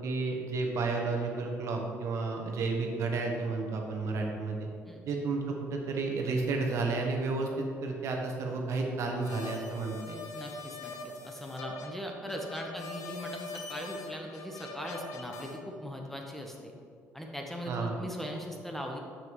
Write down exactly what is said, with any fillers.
की जे biological clock किंवा जैविक घड्याळ जे म्हणतो आपण मराठीमध्ये, हं. ते तुमचं कुठेतरी रिसेट झालंय आणि व्यवस्थितरित्या आता सर्व काही चालू झालंय असं म्हणता येईल. नक्कीच, नक्कीच. असं मला म्हणजे खरंच कारण का ही जी म्हणतात ना सकाळी उठल्यानंतर जी सकाळ असते ना आपली ती खूप महत्त्वाची असते आणि त्याच्यामध्ये जर हां. तुम्ही स्वयंशिस्त लावली